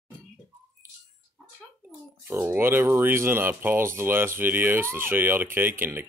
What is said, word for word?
For whatever reason, I paused the last video to show y'all the cake, and the